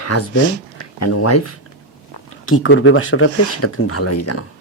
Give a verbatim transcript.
Husband and wife কী করবে বাসাটাতে সেটা তুমি ভালোই জানো।